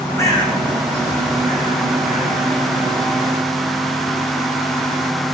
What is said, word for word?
(no speech)